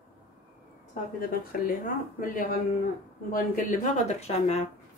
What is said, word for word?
صافي. دابا نخليها ملي غنبغي نقلبها غنرجع معاكم.